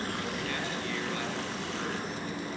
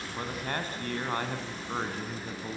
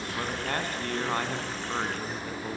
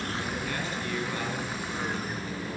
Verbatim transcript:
For the past year, I have preferred